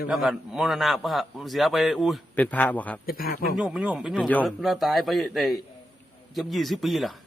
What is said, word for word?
แล้วกันมรณะพระเสียไปอุ้ยเป็นพระบ่ครับเป็นพระเป็นโยมเป็นโยมเป็นโยมแล้วตายไปได้เกือบยี่สิบปีล่ะ